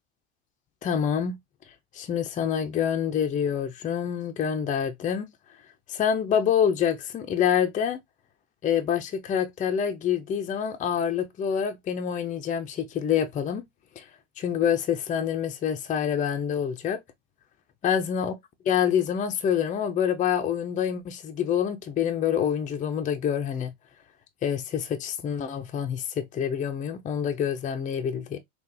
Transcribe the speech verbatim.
Tamam. Şimdi sana gönderiyorum. Gönderdim. Sen baba olacaksın. İleride e, başka karakterler girdiği zaman ağırlıklı olarak benim oynayacağım şekilde yapalım. Çünkü böyle seslendirmesi vesaire bende olacak. Ben sana o geldiği zaman söylerim ama böyle bayağı oyundaymışız gibi olalım ki benim böyle oyunculuğumu da gör hani e, ses açısından falan hissettirebiliyor muyum? Onu da gözlemleyebildiği.